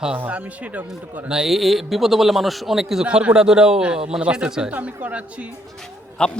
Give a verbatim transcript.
আমি সেটাও কিন্তু করাচ্ছি না। এই বিপদে বলে মানুষ অনেক কিছু খড়কুটা ধরেও মানে বাঁচতে চায়, আমি করাচ্ছি। আপনি